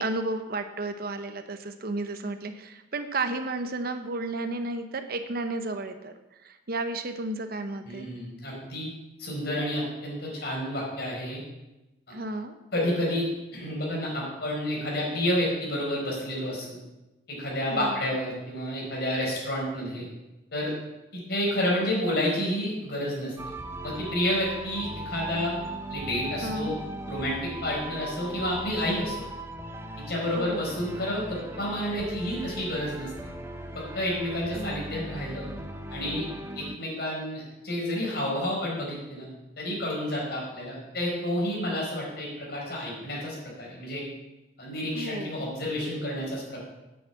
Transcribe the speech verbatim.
अनुभव वाटतोय तो आलेला तसंच तुम्ही जसं म्हटले. पण काही माणसं ना बोलण्याने नाही तर ऐकण्याने जवळ येतात. याविषयी तुमचं काय मत आहे? हं. अगदी सुंदर आणि अत्यंत छान वाक्य आहे हे. अ, हां. कधी-कधी बघा ना, आपण एखाद्या प्रिय व्यक्तीबरोबर बसलेलो असू, एखाद्या हां. बाकड्यावर किंवा एखाद्या रेस्टॉरंटमध्ये, तर तिथे खरं म्हणजे बोलायचीही गरज नसते. मग ती प्रिय व्यक्ती एखादा आपली डेट असो, हां. रोमॅन्टिक पार्टनर असो किंवा आपली आई असो. तिच्याबरोबर हो. बसून खरं गप्पा मारण्याचीही तशी गरज नसते. फक्त एकमेकांच्या सानिध्यात राहिलं आणि एकमेकांचे जरी हावभाव आपण बघितले ना, तरी कळून जातं आपल्याला. ते तोही मला असं वाटतं एक प्रकारचा ऐकण्याचाच प्रकार आहे. म्हणजे अ, निरीक्षण हो. किंवा ऑब्झर्वेशन करण्याचाच प्रकार आहे.